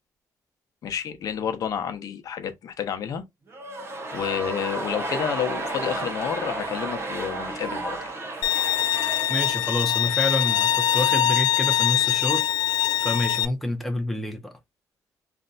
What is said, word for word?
ماشي، لان برضه انا عندي حاجات محتاج اعملها. و... ولو كده لو فاضي اخر النهار هكلمك ونتقابل مرة تانية. ماشي خلاص، انا فعلا كنت واخد بريك كده في النص الشغل، فماشي ممكن نتقابل بالليل بقى.